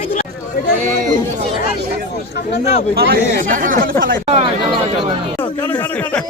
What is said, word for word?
কেন